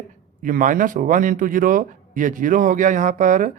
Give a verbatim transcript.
ये minus one into zero, ये zero हो गया यहाँ पर,